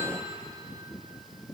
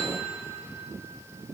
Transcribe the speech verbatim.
(no speech)